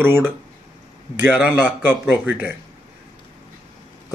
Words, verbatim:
करोड़ ग्यारह लाख का प्रॉफिट है।